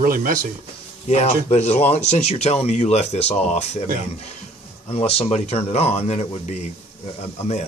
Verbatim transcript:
really messy. Yeah, but as long since you're telling me you left this off, I mean, yeah. unless somebody turned it on, then it would be a, a mess.